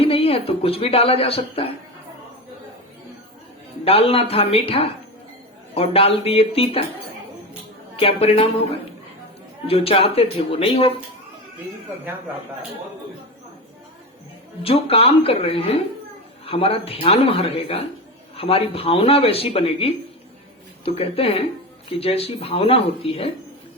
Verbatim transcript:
नहीं है तो कुछ भी डाला जा सकता है। डालना था मीठा और डाल दिए तीता, क्या परिणाम होगा? जो चाहते थे वो नहीं होगा। जो काम कर रहे हैं हमारा ध्यान वहां रहेगा, हमारी भावना वैसी बनेगी। तो कहते हैं कि जैसी भावना होती है